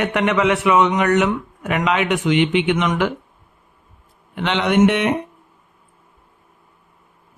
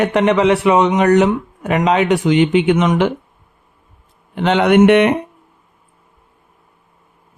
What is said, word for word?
തന്നെ പല ശ്ലോകങ്ങളിലും രണ്ടായിട്ട് സൂചിപ്പിക്കുന്നുണ്ട്. എന്നാൽ അതിൻ്റെ